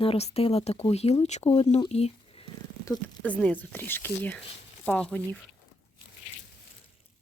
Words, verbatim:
наростила таку гілочку одну і тут знизу трішки є пагонів.